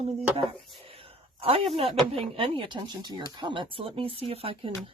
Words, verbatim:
One of these back. I have not been paying any attention to your comments, so let me see if I can